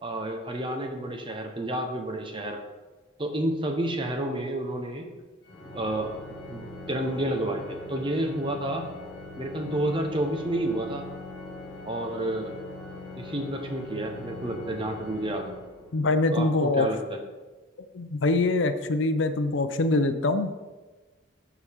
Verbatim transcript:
अ, हरियाणा के बड़े शहर, पंजाब के बड़े शहर, तो इन सभी शहरों में उन्होंने अ, तिरंगे लगवाए थे। तो ये हुआ था मेरे ख़्याल दो हज़ार चौबीस में ही हुआ था और इसी उपलक्ष्य में किया है, मेरे को लगता है जहाँ तक मुझे याद है। भाई मैं तो तुमको आपको क्या ऑफ लगता है? भाई ये एक्चुअली मैं तुमको ऑप्शन दे देता हूँ।